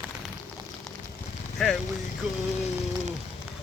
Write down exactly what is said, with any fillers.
Here we go.